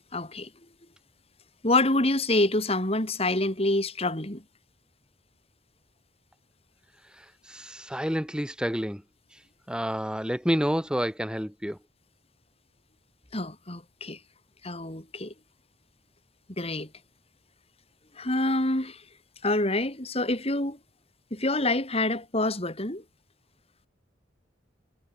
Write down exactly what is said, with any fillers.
Okay. What would you say to someone silently struggling? Silently struggling. Uh, let me know so I can help you. Oh, okay. Okay. Great. Um, all right. So if you if your life had a pause button,